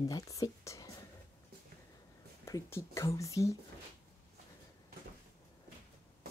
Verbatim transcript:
And that's it. Pretty cozy.